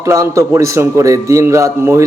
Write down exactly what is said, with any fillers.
অক্লান্ত পরিশ্রম করে দিনরাত মহিলা